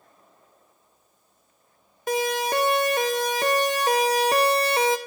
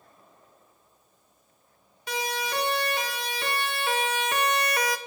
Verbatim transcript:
(no speech)